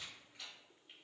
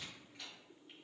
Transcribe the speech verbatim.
(no speech)